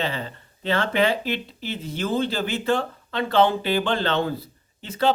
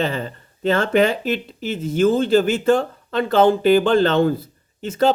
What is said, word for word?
हैं। तो यहाँ पे है it is used with uncountable nouns. इसका